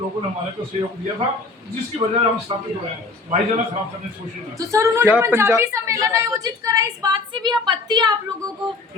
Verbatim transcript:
लोगों ने हमारे को सहयोग दिया था, जिसकी वजह से हम स्थापित हुए हैं। भाईचारा खराब करने की कोशिश। तो सर उन्होंने पंजाबी सम्मेलन आयोजित करा, इस बात से भी आपत्ति है आप लोगों को?